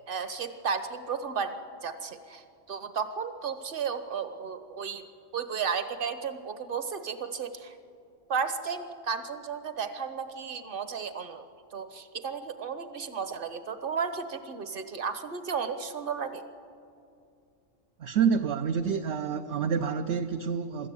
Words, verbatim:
সে দার্জিলিং প্রথমবার যাচ্ছে, তো তখন তো সে ওই ওই বইয়ের আরেকটা ক্যারেক্টার ওকে বলছে যে হচ্ছে ফার্স্ট টাইম কাঞ্চনজঙ্ঘা দেখার নাকি মজাই অন্য, তো এটা নাকি অনেক বেশি মজা লাগে। তো তোমার ক্ষেত্রে কি হয়েছে, যে আসলে কি অনেক সুন্দর লাগে? আসলে দেখো, আমি যদি আহ, আমাদের ভারতের কিছু